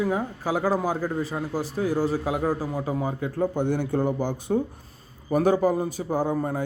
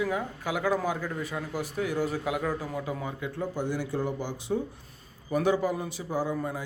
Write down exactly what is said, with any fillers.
ముఖ్యంగా కలకడ మార్కెట్ విషయానికి వస్తే ఈరోజు కలకడ టమాటో మార్కెట్లో పదిహేను కిలోల బాక్సు వంద రూపాయల నుంచి ప్రారంభమైన